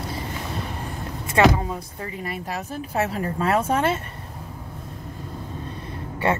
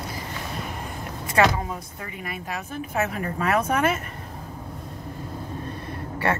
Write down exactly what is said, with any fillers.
It's got almost thirty-nine thousand five hundred miles on it. Got